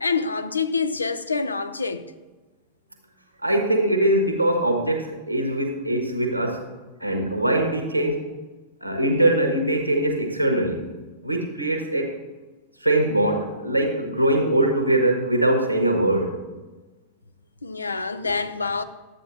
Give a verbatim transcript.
An object is just an object. I think it is because objects age with age with us, and while we change uh, internally, they changes externally, which creates a strange bond, like growing old together without saying a word. Yeah, that bound.